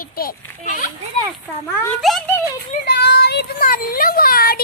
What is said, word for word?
ഇത് രസമാ. ഇത് എന്റെ വീട്ടിലിതാ, ഇത് നല്ല വാടി.